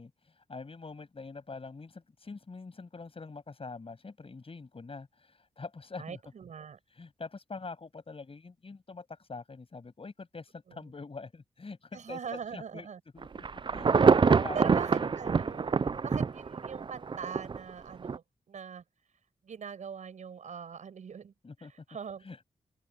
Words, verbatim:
Ah, may moment na yun na parang minsan since minsan ko lang silang makasama siyempre enjoyin ko na. Tapos ano, Ay, tama. tapos pangako pa talaga yun yung tumatak sa'kin, eh, sabi ko, "Uy, contestant Mm. number one, contestant number two." Pero bakit ano, bakit yun yung kanta na ano, na ginagawa niyong, ah, ano yun, um